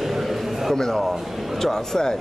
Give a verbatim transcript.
Come no? Cioè, sei.